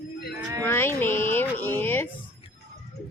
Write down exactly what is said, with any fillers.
My name is